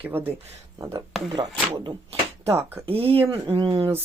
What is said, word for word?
воды. Надо убрать воду. Так, и